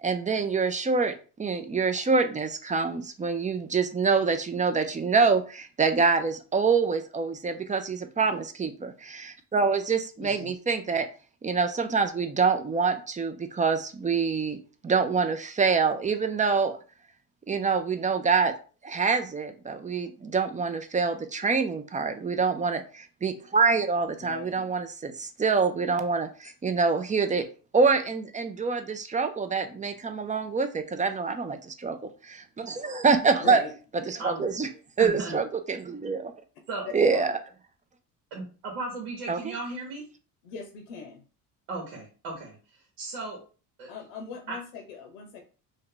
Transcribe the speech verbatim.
And then your short, you know, your shortness comes when you just know that you know that you know that God is always, always there because he's a promise keeper. So it just made me think that, you know, sometimes we don't want to because we don't want to fail, even though, you know, we know God has it, but we don't want to fail the training part. We don't want to be quiet all the time. We don't want to sit still. We don't want to, you know, hear the or en- endure the struggle that may come along with it. Because I know I don't like to struggle, but but, but the struggle is, the struggle can be real. So yeah. Apostle B J, can Okay. y'all hear me? Yes, we can. Okay, okay. So Um, um, one, one second. Uh, one second.